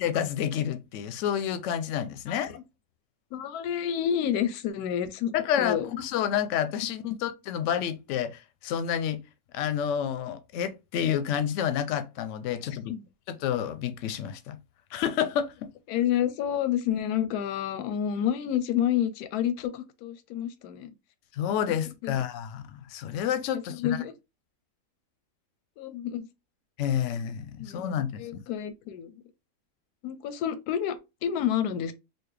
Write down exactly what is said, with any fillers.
生活できるっていう、そういう感じなんですね。それいいですね。ちょっだからと。こそ、なんか私にとってのバリって、そんなに、あの、えっていう感じではなかったので、ちょっとび、ちょっとびっくりしました。え、じゃあそうですね。なんか、もう毎日毎日アリと格闘してましたね。そうですか。それはちょっと辛い。そうですええ、そうね。なんですね。集会来る。なんかその、みんな、今もあるんです